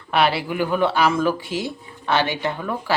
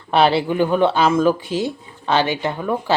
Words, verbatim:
আর এগুলো হলো আমলকি আর এটা হলো